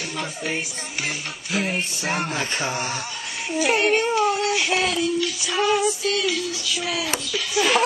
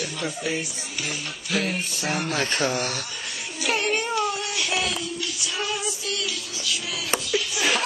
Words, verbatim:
my face in the pants on my car. Baby, all I had in your toss it in the trash.